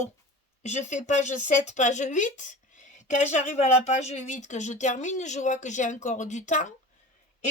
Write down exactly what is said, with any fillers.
je fais page sept, page huit. Quand j'arrive à la page huit, que je termine, je vois que j'ai encore du temps.